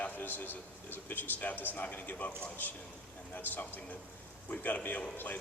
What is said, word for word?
Is, is, a, is a pitching staff that's not going to give up much, and, and that's something that we've got to be able to play